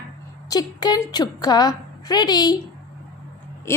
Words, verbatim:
chicken tikka ready.